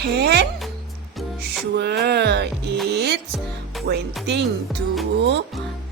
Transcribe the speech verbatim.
Pen? Sure, it's pointing to